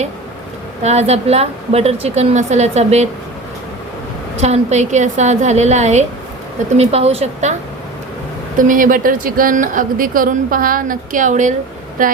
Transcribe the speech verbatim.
तर आज आपला बटर चिकन मसाल्याचा बेत छानपैकी असा झालेला आहे। तर तुम्ही पाहू शकता, तुम्ही हे बटर चिकन अगदी करून पहा, नक्की आवडेल।